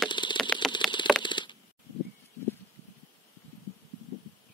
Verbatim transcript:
(no speech)